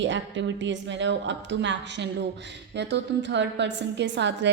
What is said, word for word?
activities में रहो, अब तुम एक्शन लो, या तो तुम थर्ड पर्सन के साथ